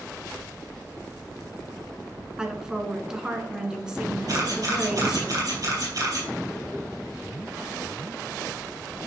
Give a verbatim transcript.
I look forward to heartrending scenes of the parade street.